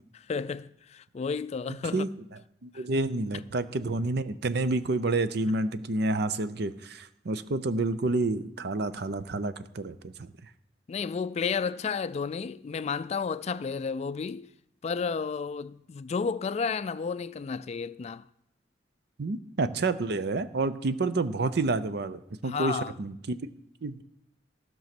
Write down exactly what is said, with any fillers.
वही तो। ठीक है, मुझे नहीं लगता कि धोनी ने इतने भी कोई बड़े अचीवमेंट किए हैं हासिल के। उसको तो बिल्कुल ही थाला थाला थाला करते रहते साले। नहीं, वो प्लेयर अच्छा है धोनी, मैं मानता हूँ अच्छा प्लेयर है वो भी। पर अ, जो वो कर रहा है ना वो नहीं करना चाहिए इतना। हम्म, अच्छा प्लेयर है, और कीपर तो बहुत ही लाजवाब है, इसमें कोई शक हाँ। नहीं। कीपिंग